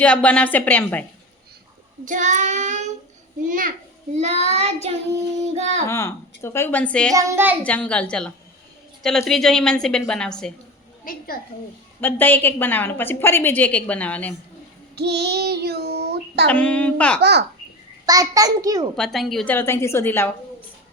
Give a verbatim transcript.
જવાબ બનાવશે પ્રેમભાઈ. હા તો કયું બનશે? જંગલ. ચલો ચલો ત્રીજો હિમાંશીબેન બનાવશે. બધા એક એક બનાવવાનું, પછી ફરી બીજું એક એક બનાવવાનું એમ. પતંગિયું. પતંગિયું. ચલો ત્યાંથી શોધી લાવો.